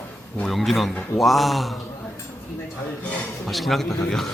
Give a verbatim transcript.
오 연기 나는 거. 와 맛있긴 하겠다 자기야.